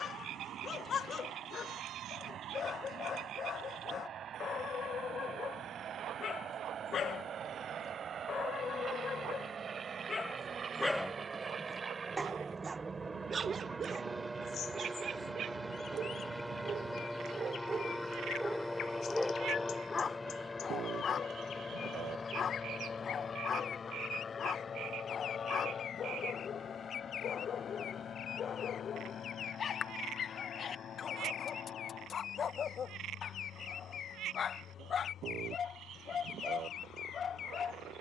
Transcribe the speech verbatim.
(no speech)